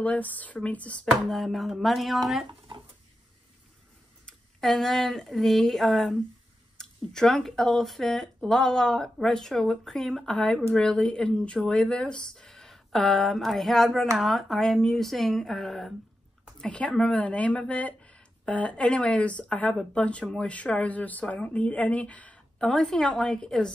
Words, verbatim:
list for me to spend the amount of money on it. And then the um, Drunk Elephant Lala Retro Whipped Cream. I really enjoy this. Um, I had run out. I am using, uh, I can't remember the name of it. But anyways, I have a bunch of moisturizers, so I don't need any. The only thing I don't like is